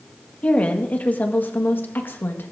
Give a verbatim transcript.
Herein it resembles the most excellent